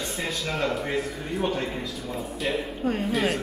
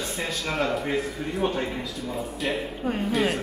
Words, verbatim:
実践しながらフェーズフリーを体験してもらって、はいはい、フェーズ